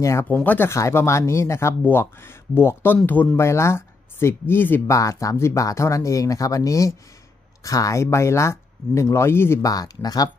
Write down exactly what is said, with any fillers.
เนี่ยครับผมก็จะขายประมาณนี้นะครับบวกบวกต้นทุนใบละสิบ ยี่สิบบาทสามสิบบาทเท่านั้นเองนะครับอันนี้ขายใบละหนึ่งร้อยยี่สิบบาทนะครับ